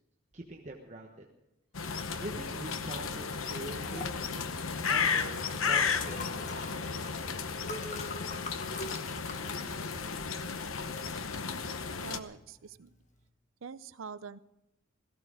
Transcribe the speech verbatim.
keeping them grounded. Living in Wisconsin creates self-care. Oh, excuse me. Just hold on.